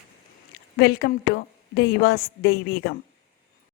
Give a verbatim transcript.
Welcome to ദൈവാസ് ദൈവികം.